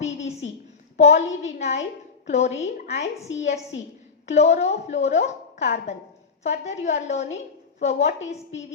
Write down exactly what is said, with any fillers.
P V C, polyvinyl chlorine and C F C, chlorofluorocarbon. Further you are learning for what is P V C.